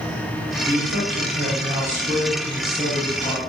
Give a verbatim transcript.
The approach occurred elsewhere in the survey department.